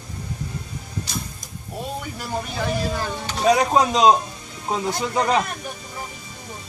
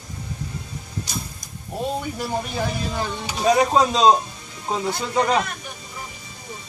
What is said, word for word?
Uy, me moví ahí en el... Ahora es cuando, cuando suelto acá.